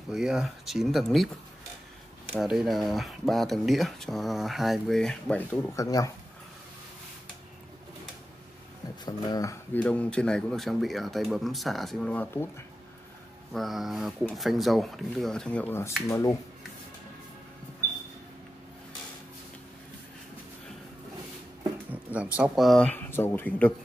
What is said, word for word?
với chín tầng nít. Và đây là ba tầng đĩa cho hai mươi bảy tốc độ khác nhau. Phần vi đông trên này cũng được trang bị tay bấm xả Shimano Atus và cụm phanh dầu đến từ thương hiệu là Shimano. Giảm sóc uh, dầu thủy lực